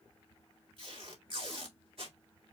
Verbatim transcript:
(no speech)